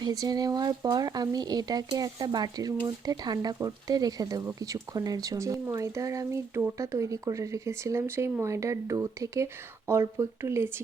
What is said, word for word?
ভেজে নেওয়ার পর আমি এটাকে একটা বাটির মধ্যে ঠান্ডা করতে রেখে দেবো কিছুক্ষণের জন্য। যেই ময়দার আমি ডোটা তৈরি করে রেখেছিলাম সেই ময়দার ডো থেকে অল্প একটু লেচি